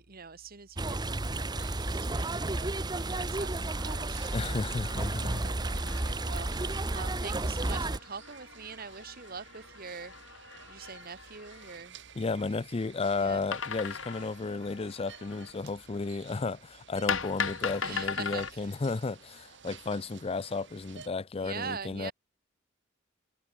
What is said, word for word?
You know, as soon as you... Thank you so much for talking with me, and I wish you luck with your, did you say nephew? Your... Yeah, my nephew, uh, yeah. yeah, he's coming over later this afternoon, so hopefully uh, I don't bore him to death, and maybe I can like find some grasshoppers in the backyard, yeah, and we can... Uh, yeah.